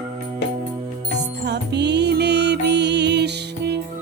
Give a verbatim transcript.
স্থাপিলে